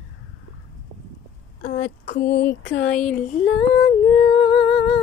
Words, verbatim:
At kung kailangan